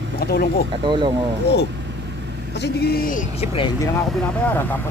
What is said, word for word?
Yung katulong ko. Katulong, oo. Oo. Kasi hindi, siyempre, hindi na nga ako binabayaran. Tapos